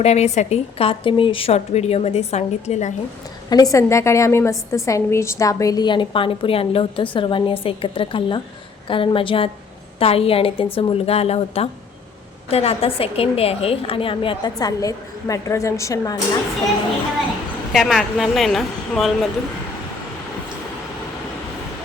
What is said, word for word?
थोड्या वेळेसाठी का ते मी शॉर्ट व्हिडिओमध्ये सांगितलेलं आहे। आणि संध्याकाळी आम्ही मस्त सँडविच, दाबेली आणि पाणीपुरी आणलं होतं, सर्वांनी असं एकत्र खाल्लं कारण माझ्या ताई आणि त्यांचा मुलगा आला होता। तर आता सेकंड डे आहे आणि आम्ही आता चाललेत मेट्रो जंक्शन मागला। काय मागणार नाही ना मॉलमधून?